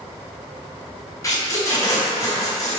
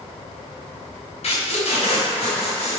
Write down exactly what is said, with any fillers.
(no speech)